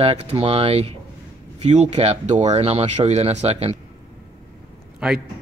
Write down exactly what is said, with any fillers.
checked my fuel cap door, and I'm gonna show you that in a second. I